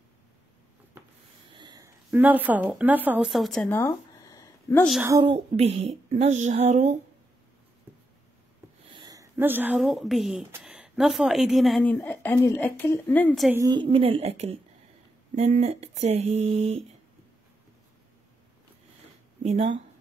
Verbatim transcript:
نرفع نرفع صوتنا، نجهر به، نجهر نجهر به. نرفع أيدينا عن عن الأكل، ننتهي من الأكل، ننتهي من